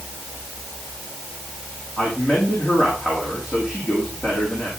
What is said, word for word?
I've mended her up, however, so she goes better than ever.